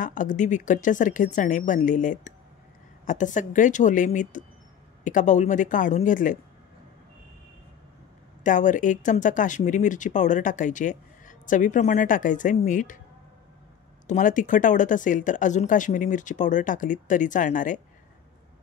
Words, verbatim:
अगदी विकतच्या सारखे चणे बनलेले आहेत। आता सगळे छोले मी एका बाउलमध्ये काढून घेतलेत। त्यावर एक चमचा काश्मीरी मिरची पावडर टाकायची आहे, चवीप्रमाणे टाकायचं आहे मीठ। तुम्हाला तिखट आवडत असेल तर अजून काश्मीरी मिरची पावडर टाकली तरी चालणार आहे।